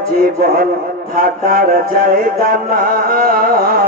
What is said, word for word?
জীবন থাকার জায়গা না।